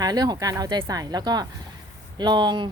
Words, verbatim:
เรื่องของการเอาใจใส่แล้วก็ลอง